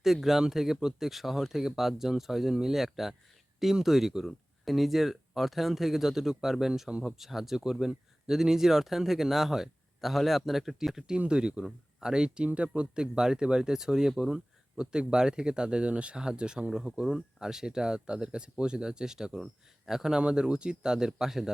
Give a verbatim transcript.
প্রত্যেক গ্রাম থেকে প্রত্যেক শহর থেকে পাঁচজন ছয়জন মিলে একটা টিম তৈরি করুন। নিজের অর্থায়ন থেকে যতটুকু পারবেন সম্ভব সাহায্য করবেন। যদি নিজের অর্থায়ন থেকে না হয় তাহলে আপনার একটা টিম তৈরি করুন, আর এই টিমটা প্রত্যেক বাড়িতে বাড়িতে ছড়িয়ে পড়ুন। প্রত্যেক বাড়ি থেকে তাদের জন্য সাহায্য সংগ্রহ করুন আর সেটা তাদের কাছে পৌঁছে দেওয়ার চেষ্টা করুন। এখন আমাদের উচিত তাদের পাশে দাঁড়ানো।